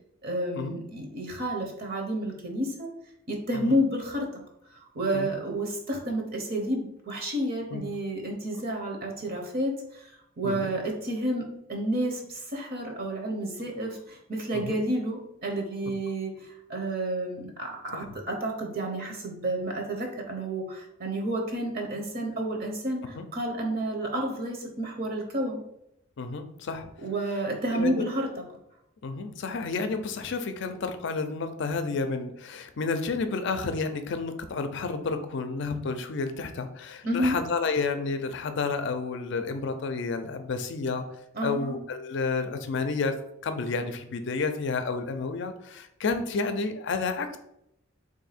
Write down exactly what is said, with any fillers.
اهم. آمم ي يخالف تعاليم الكنيسة يتهموه بالخرطقة، و إمم. واستخدمت أساليب وحشية إمم. لانتزاع الاعترافات، اهم. واتهام الناس بالسحر أو العلم الزائف مثل اهم. غاليليو اهم. الذي آمم أعت أعتقد يعني حسب ما أتذكر أنه يعني هو كان الإنسان أول إنسان اهم. قال أن الأرض ليست محور الكون، اهم. صح. واتهموه يعني بالهرطقة. اهم، صحيح، يعني بصح شوفي كنطرقوا على النقطة هذية من من الجانب الآخر يعني كنقطعوا البحر برك ونهبطوا شوية لتحت، اهم. للحضارة يعني للحضارة أو ال الإمبراطورية العباسية أو آه. ال العثمانية قبل يعني في بداياتها أو الأموية، كانت يعني على عكس